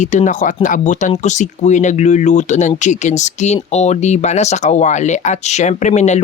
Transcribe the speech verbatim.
Ito na ko at naabutan ko si Kuya nagluluto ng chicken skin o diba na sa kawali at syempre may